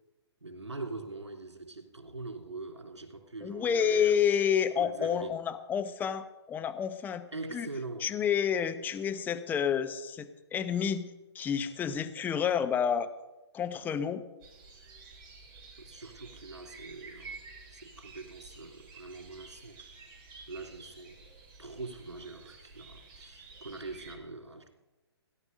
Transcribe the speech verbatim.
Mais malheureusement, ils étaient trop nombreux, alors j'ai pas pu genre faire Ouais, on, tous les on- on ennemis. a enfin, on a enfin pu Excellent. tuer, tuer cette, euh, cet ennemi qui faisait fureur bah, contre nous. Surtout que là, c'est euh, c'est une compétence euh, vraiment menaçante. Là, je me sens trop soulagé après qu'il a- qu'on a réussi à le, à le